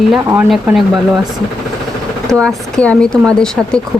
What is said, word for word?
অনেক অনেক ভালো আছি। তো আজকে আমি তোমাদের সাথে খুব